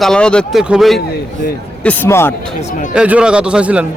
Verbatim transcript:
কালারও দেখতে খুবই স্মার্ট। এই জোড়া কত চাইছিলেন?